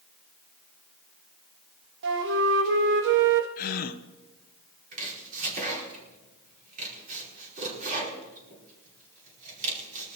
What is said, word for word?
(no speech)